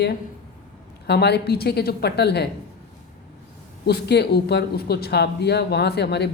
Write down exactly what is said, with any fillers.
हमारे पीछे के जो पटल है उसके ऊपर उसको छाप दिया, वहाँ से हमारे